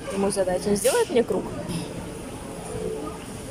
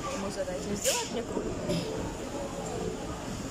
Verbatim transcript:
Ему задать, он сделает мне круг?